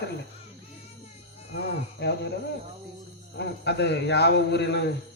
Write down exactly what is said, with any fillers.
ಅದು ಯಾವ ಊರಿನ